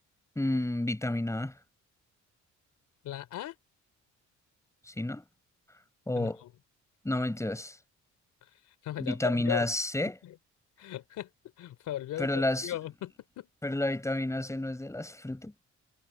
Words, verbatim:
Mm, vitamina A, ¿La A? ¿sí, no? O, No, no mentiras. no, ya Vitamina perdió. C, Volvió y pero las, perdió. pero la vitamina C no es de las frutas.